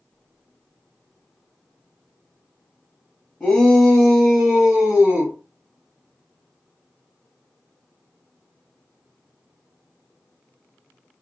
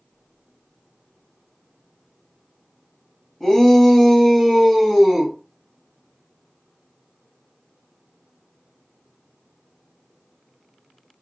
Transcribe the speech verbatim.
Ooh.